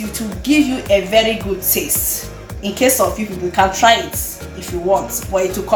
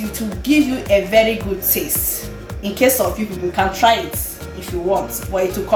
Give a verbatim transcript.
it will give you a very good taste. In case of you people, you can try it if you want, but it will